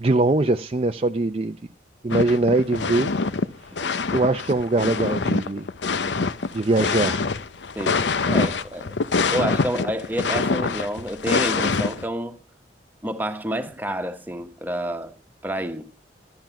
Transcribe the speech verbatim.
de longe, assim, né? Só de, de, de imaginar e de ver. Eu acho que é um lugar legal de, de viajar. Sim. É, eu acho que é, essa região, eu tenho a impressão que é um, uma parte mais cara, assim, pra, pra ir.